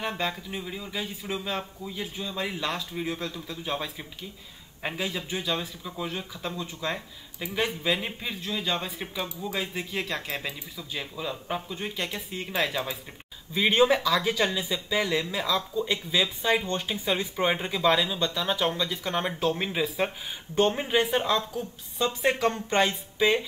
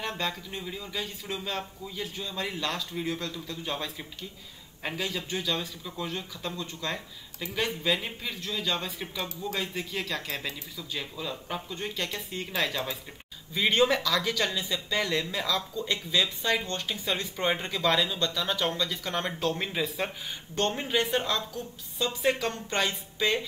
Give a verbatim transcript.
Back to new video. और guys इस video में आपको ये जो है हमारी लास्ट वीडियो पे तो बता दूं जावास्क्रिप्ट की। एंड गाइस जब जो है जावास्क्रिप्ट का कोर्स जो है खत्म हो चुका है, लेकिन गाइस बेनिफिट जो है जावास्क्रिप्ट का वो गाइस देखिए क्या क्या है बेनिफिट्स ऑफ जेप, और आपको जो है क्या क्या सीखना है जावास्क्रिप्ट। वीडियो में आगे चलने से पहले मैं आपको एक वेबसाइट होस्टिंग सर्विस प्रोवाइडर के बारे में बताना चाहूंगा जिसका नाम है डोमेन रेसर। डोमेन रेसर आपको सबसे कम प्राइस पे